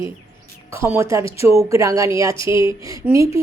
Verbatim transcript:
ক্ষমতার চোখ রাঙানি আছে, নিপি